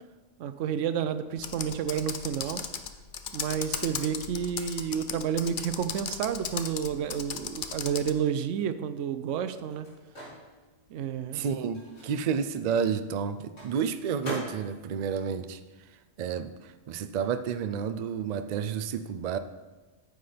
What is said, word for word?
uma correria danada, principalmente agora no final, mas você vê que o trabalho é meio que recompensado quando a galera elogia, quando gostam, né? É... Sim, que felicidade, Tom. Duas perguntas, né? Primeiramente, é, você estava terminando matérias do ciclo básico